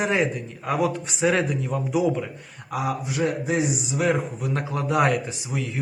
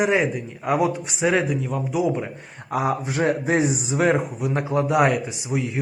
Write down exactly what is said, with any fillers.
всередині, а от всередині вам добре, а вже десь зверху ви накладаєте свої